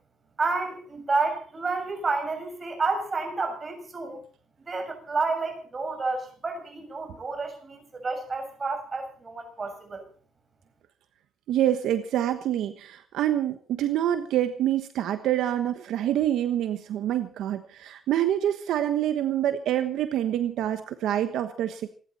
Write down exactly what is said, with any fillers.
And that when we finally say, I'll send the update soon, they reply like no rush. But we know no rush means rush as fast as human possible. Yes, exactly. And do not get me started on a Friday evenings. Oh my god. Managers suddenly remember every pending task right after six